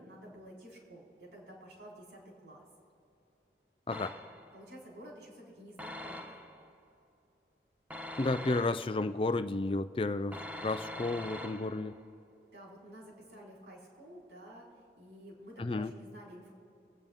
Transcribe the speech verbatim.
Надо было идти в школу. Я тогда пошла в десятый класс. Ага. Получается, город еще все-таки не знакомый. Да, первый раз в чужом городе, и вот первый раз в школу в этом городе. Да, вот нас записали в high school, да, и мы тогда еще Мгм. не знали